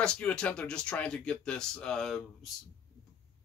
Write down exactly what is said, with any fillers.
rescue attempt. They're just trying to get this uh,